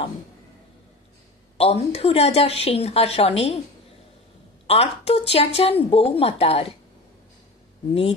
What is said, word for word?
অন্ধ রাজা সিংহাসনে, আর্ত চেঁচান বৌমা তার।